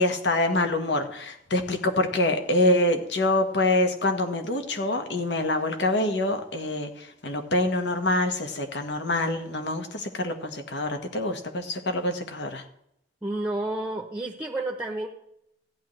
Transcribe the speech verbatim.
está de mal humor. Te explico por qué. Eh, yo pues cuando me ducho y me lavo el cabello, eh, me lo peino normal, se seca normal. No me gusta secarlo con secadora. ¿A ti te gusta secarlo con secadora? No, y es que bueno, también